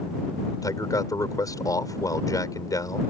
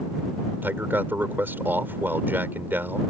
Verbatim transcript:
Tiger got the request off while Jack and Dal